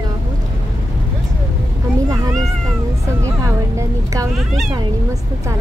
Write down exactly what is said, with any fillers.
आम्ही लहान असताना सगळी भावंडांनी गावली ते शाळेने मस्त चालत